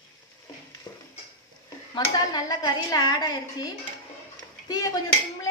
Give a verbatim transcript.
மசாலா நல்லா கறியில் ஆட் ஆயிடுச்சு. தீயை கொஞ்சம் சிம்ல